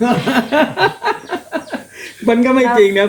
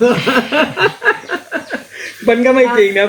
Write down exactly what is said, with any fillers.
มันก็ไม่จริงนะ